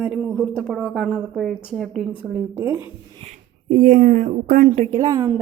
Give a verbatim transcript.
மாதிரி முகூர்த்த புடவை காணாத போயிடுச்சு அப்படின்னு சொல்லிட்டு உட்காண்ட்ருக்கல அந்த